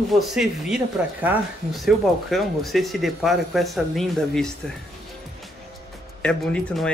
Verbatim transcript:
Você vira para cá, no seu balcão, você se depara com essa linda vista. É bonito, não é?